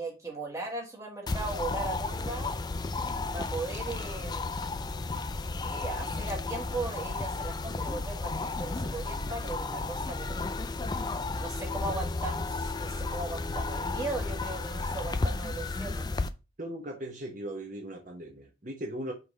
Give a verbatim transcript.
Hay que volar al supermercado, volar a otro lado para poder eh, eh, hacer a tiempo de ir a hacer las cosas y volver rápido. Pero si volver tarde es una cosa que no, no sé cómo aguantamos, no sé cómo aguantamos. El miedo yo creo que no hizo aguantarnos el encierro. Yo nunca pensé que iba a vivir una pandemia. Viste que uno